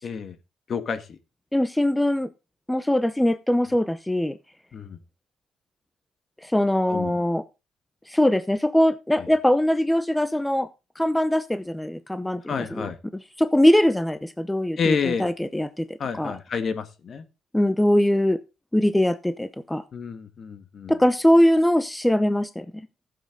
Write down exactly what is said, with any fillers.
ええ、業界誌。でも新聞もそうだし、ネットもそうだしうん。そどんの、そうですね、そこ、なやっぱおんなじ業種がその看板出してるじゃない看板っていうかその、はいはい。うん、そこ見れるじゃないですか、どういう定型体ええ。系でやっててとはいはい、か。入れますしね。うん、どういう売りでやっててとか。うん、ふんふん。だからそういうのを調べましたよね。